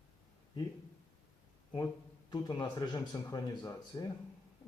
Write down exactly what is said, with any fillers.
І от тут у нас режим синхронізації.